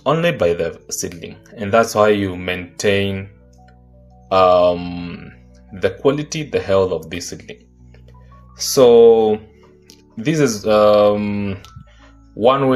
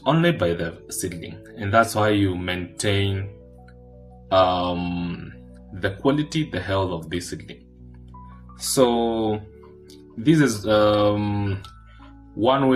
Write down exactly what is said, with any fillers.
only by the seedling, and that's why you maintain um, the quality, the health of this seedling. So this is um, one way